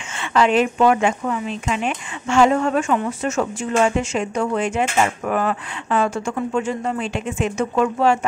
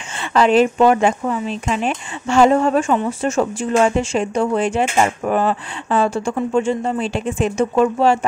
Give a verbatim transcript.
আর এরপর দেখো আমি এখানে ভালোভাবে সমস্ত সবজিগুলো যাতে সেদ্ধ হয়ে যায় তারপর ততক্ষণ পর্যন্ত আমি এটাকে সেদ্ধ করব। আর